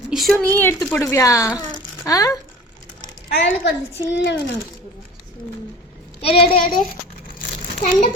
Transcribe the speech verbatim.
Issue நீ எடுத்து போடுவியா? கொஞ்சம் சின்ன